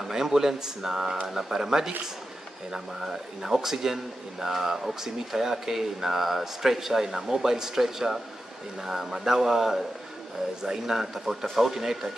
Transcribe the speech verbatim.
ma ambulance na na paramedics, ina ma, ina oxygen, ina oximeter yake, ina stretcher, ina mobile stretcher, ina madawa uh, za aina tofauti tofauti inaita